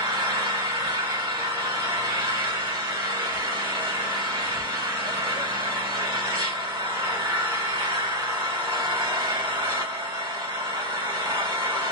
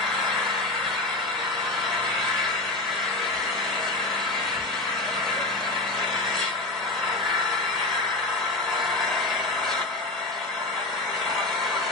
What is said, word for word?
(no speech)